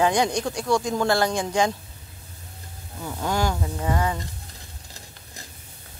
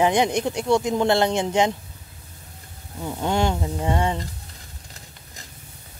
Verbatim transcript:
Yan, yan. Ikot-ikutin mo na lang yan dyan. Oo, ganyan.